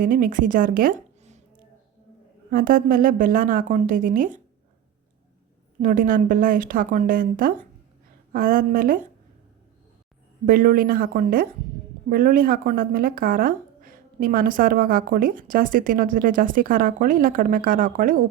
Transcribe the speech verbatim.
Mixie ಜಾರ್ಗೆ. ಅದಾದಮೇಲೆ ಬೆಲ್ಲನ ಹಾಕ್ಕೊತಿದ್ದೀನಿ. ನೋಡಿ ನಾನು ಬೆಲ್ಲ ಎಷ್ಟು ಹಾಕ್ಕೊಂಡೆ ಅಂತ. ಅದಾದಮೇಲೆ ಬೆಳ್ಳುಳ್ಳಿನ ಹಾಕ್ಕೊಂಡೆ. ಬೆಳ್ಳುಳ್ಳಿ ಹಾಕ್ಕೊಂಡಾದ್ಮೇಲೆ ಖಾರ ನಿಮ್ಮ ಅನುಸಾರವಾಗಿ ಹಾಕ್ಕೊಳ್ಳಿ. ಜಾಸ್ತಿ ತಿನ್ನೋದಿದ್ರೆ ಜಾಸ್ತಿ ಖಾರ ಹಾಕ್ಕೊಳ್ಳಿ, ಇಲ್ಲ ಕಡಿಮೆ ಖಾರ ಹಾಕ್ಕೊಳ್ಳಿ.